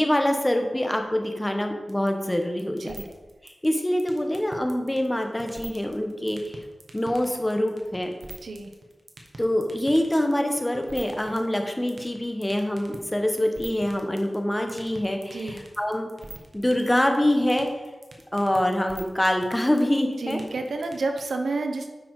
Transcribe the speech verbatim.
ये वाला स्वरूप भी आपको दिखाना बहुत ज़रूरी हो जाता है। इसलिए तो बोलते हैं ना, अम्बे माता जी हैं, उनके नौ स्वरूप है जी। तो यही तो हमारे स्वरूप है। हम लक्ष्मी जी भी है, हम सरस्वती है, हम अनुपमा जी है, जी। हम दुर्गा भी है और हम कालका भी जी, है। कहते हैं ना, जब समय जिस